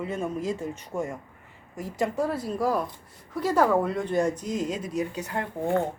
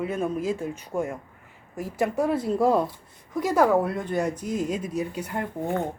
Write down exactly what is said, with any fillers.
올려놓으면 얘들 죽어요. 그 입장 떨어진 거 흙에다가 올려줘야지 얘들이 이렇게 살고,